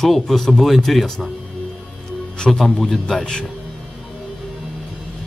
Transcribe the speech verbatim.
Шел, просто было интересно, что там будет дальше.